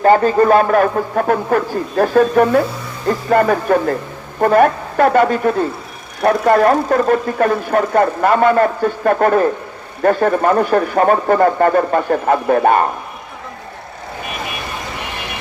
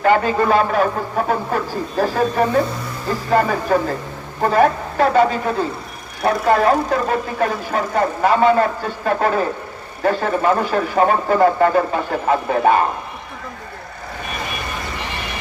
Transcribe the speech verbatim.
দাবিগুলো আমরা উপস্থাপন করছি দেশের জন্য, ইসলামের জন্য। কোন একটা দাবি যদি সরকার, অন্তর্বর্তীকালীন সরকার না মানার চেষ্টা করে, দেশের মানুষের সমর্থন আর তাদের পাশে থাকবে না।